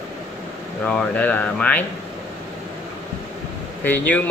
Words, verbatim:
Rồi đây là máy. Thì như